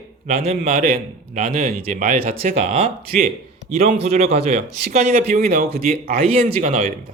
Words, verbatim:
라는 말은 라는 이제 말 자체가 뒤에 이런 구조를 가져요. 시간이나 비용이 나오고 그 뒤에 아이엔지가 나와야 됩니다.